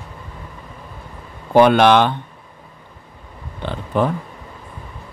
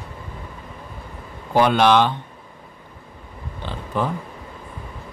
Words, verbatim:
কলা, তারপর